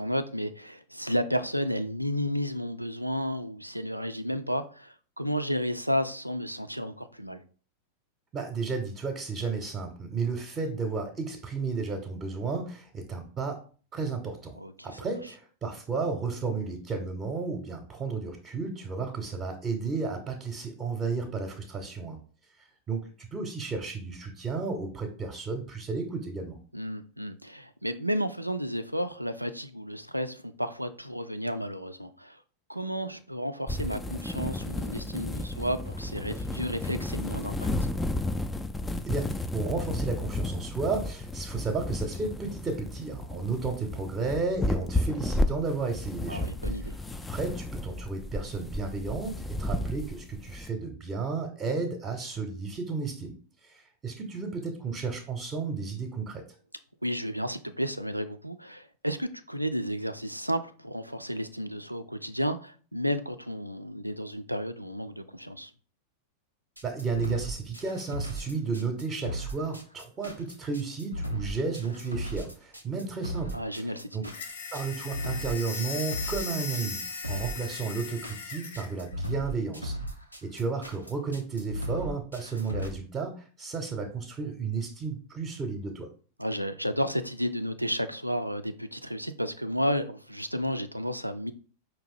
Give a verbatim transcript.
en note, mais si la personne, elle minimise mon besoin ou si elle ne réagit même pas, comment gérer ça sans me sentir encore plus mal? Bah, déjà, dis-toi que c'est jamais simple, mais le fait d'avoir exprimé déjà ton besoin est un pas très important. OK, ça Après, marche. parfois, reformuler calmement ou bien prendre du recul, tu vas voir que ça va aider à pas te laisser envahir par la frustration, hein. Donc, tu peux aussi chercher du soutien auprès de personnes plus à l'écoute également. Mmh mh. Mais même en faisant des efforts, la fatigue ou le stress font parfois tout revenir malheureusement. Comment je peux renforcer ma confiance ou l'estime de soi pour ces ré vieux réflexes si ça marche pas? Eh bien, pour renforcer la confiance en soi, il faut savoir que ça se fait petit à petit, hein, en notant tes progrès et en te félicitant d'avoir essayé déjà. En effet. Après, tu peux t'entourer de personnes bienveillantes et te rappeler que ce que tu fais de bien aide à solidifier ton estime. Est-ce que tu veux peut-être qu'on cherche ensemble des idées concrètes? Oui, je veux bien, s'il te plaît, ça m'aiderait beaucoup. Est-ce que tu connais des exercices simples pour renforcer l'estime de soi au quotidien, même quand on est dans une période où on manque de confiance? Bah, il y a un exercice efficace, hein, c'est celui de noter chaque soir trois petites réussites ou gestes dont tu es fier, même très simple. Ah, génial cette Donc, idée. parle-toi intérieurement comme à un ami, en remplaçant l'autocritique par de la bienveillance. Et tu vas voir que reconnaître tes efforts, hein, pas seulement les résultats, ça, ça va construire une estime plus solide de toi. Ah, j'a j'adore cette idée de noter chaque soir, heu, des petites réussites parce que moi, justement, j'ai tendance à